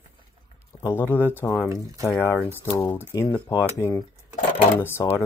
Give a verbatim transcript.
A lot of the time they are installed in the piping on the side of